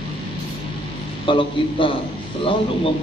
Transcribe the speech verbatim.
Kalau kita selalu